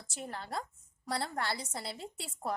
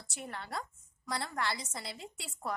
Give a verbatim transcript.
వచ్చేలాగా మనం వాల్యూస్ అనేవి తీసుకోవాలి.